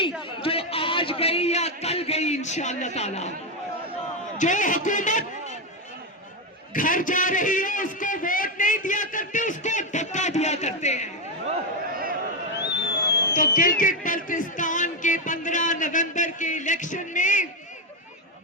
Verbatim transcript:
जो आज गई या कल गई इंशाअल्लाह ताला। जो हुकूमत घर जा रही है उसको वोट नहीं दिया करते, उसको धक्का दिया करते हैं। तो गिलगित बल्तिस्तान के पंद्रह नवंबर के इलेक्शन में